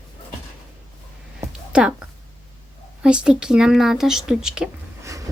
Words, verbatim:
Так, ось такі нам треба штучки.